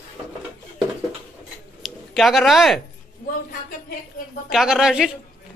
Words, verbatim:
क्या कर रहा है? वो उठा के फेंक एक बोतल। क्या कर रहा है शीश?